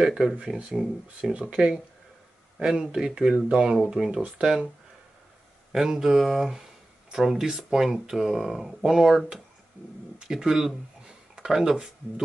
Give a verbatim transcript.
check everything seem, seems okay, and it will download Windows ten. And uh, from this point uh, onward, it will kind of do